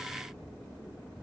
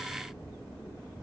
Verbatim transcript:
(no speech)